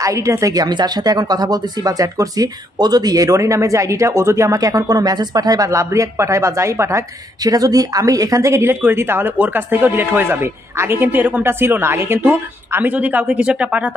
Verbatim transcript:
আইডিটা থেকে আমি যার সাথে এখন কথা বলতেছি বা চ্যাট করছি, ও যদি এই রনি নামে যে আইডিটা, ও যদি আমাকে এখন কোনো মেসেজ পাঠায় বা লাভ রিয়াক্ট পাঠায় বা যাই পাঠাক, সেটা যদি আমি এখান থেকে ডিলিট করে দিই তাহলে ওর কাছ থেকেও ডিলিট হয়ে যাবে। আগে কিন্তু এরকমটা ছিল না। আগে কিন্তু আমি যদি কাউকে কিছু একটা পাঠাতাম